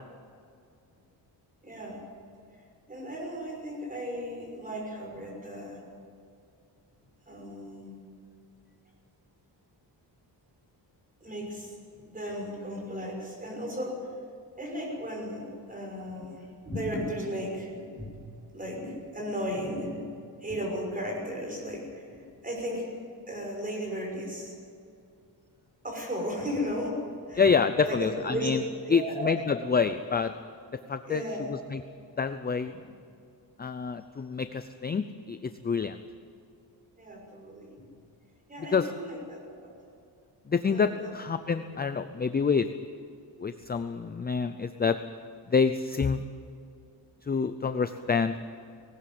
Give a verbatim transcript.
Yeah. And I don't know, I think I like how read the um, makes them complex. And also, I like when um, directors make like annoying, hateable characters. Like I think uh, Lady Bird is awful, you know, Yeah, yeah, like definitely. a I mean, really, it's made that way, but the fact that she was yeah, made that way uh, to make us think i- it's brilliant. yeah, totally. Yeah, I Because really like that part. the thing that But, but happened, I don't know, maybe with with some men is that they seem to to understand.